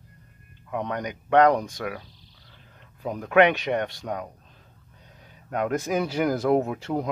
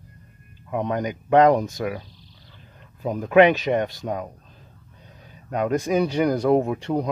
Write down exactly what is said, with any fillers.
harmonic balancer from the crankshaft snout. Now this engine is over two